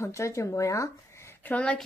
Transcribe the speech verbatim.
어쩌지 뭐야? 그러나